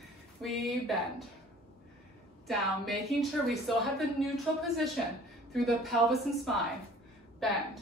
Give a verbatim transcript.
We bend down, making sure we still have the neutral position through the pelvis and spine. Bend.